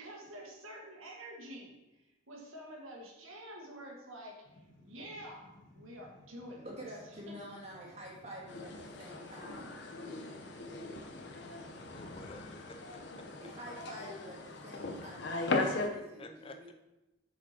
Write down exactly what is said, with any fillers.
'Cause there's certain energy with some of those jams where it's like, "Yeah, we are doing Look at us, this." Jamil and I high-fiving at the same time. High-fiving at the same time. Uh, gracias.